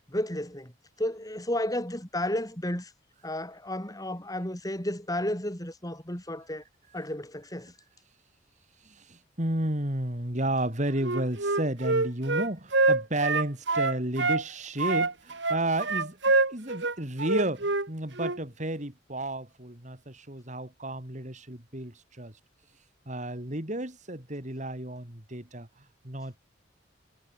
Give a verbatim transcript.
with listening. So, so I guess this balance builds. Uh, um, um, I would say this balance is responsible for the ultimate success. Hmm, yeah, very well said. And you know, a balanced uh, leadership uh, is is a v- rare mm, but a very powerful. NASA shows how calm leadership builds trust. Uh, leaders uh, they rely on data, not